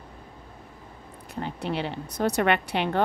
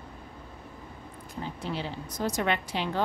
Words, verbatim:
connecting it in. So it's a rectangle.